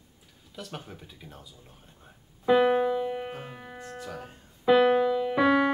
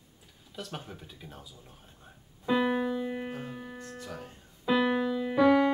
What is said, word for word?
Das machen wir bitte genauso noch einmal. Eins, zwei.